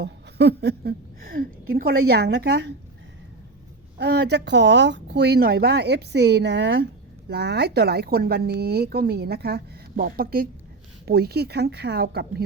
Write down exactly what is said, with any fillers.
กินคนละอย่างนะคะเออจะขอคุยหน่อยว่า เอฟ ซี นะหลายต่อหลายคนวันนี้ก็มีนะคะบอกป้ากิ๊กปุ๋ยขี้ค้างคาวกับ